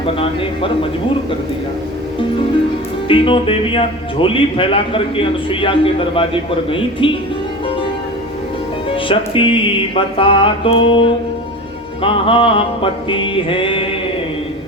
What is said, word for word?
बनाने पर मजबूर कर दिया। तीनों देवियां झोली फैला करके अनसुईया के दरवाजे पर गई थी। सती बता दो कहाँ पति है,